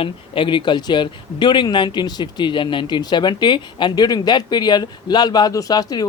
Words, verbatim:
agriculture during nineteen sixties and nineteen seventy, and during that period Lal Bahadur Shastri